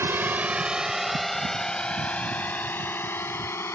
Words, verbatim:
(no speech)